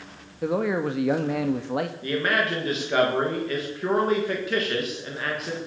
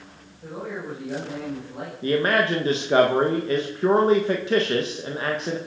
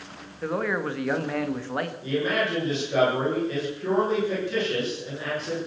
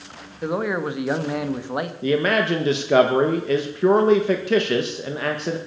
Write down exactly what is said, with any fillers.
The lawyer was a young man with light. The imagined discovery is purely fictitious and accidental.